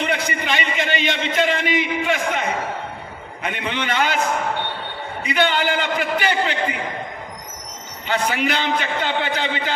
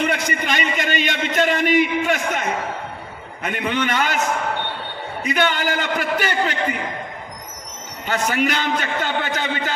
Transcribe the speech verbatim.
सुरक्षित राहील की नाही या विचाराने त्रस्त आहे. आणि म्हणून आज इथं आलेला प्रत्येक व्यक्ती हा संग्राम जगतापाच्या विचार